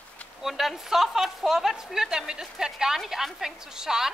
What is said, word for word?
und dann sofort vorwärts führt, damit das Pferd gar nicht anfängt zu scharen.